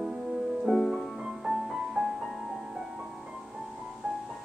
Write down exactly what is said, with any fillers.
(no speech)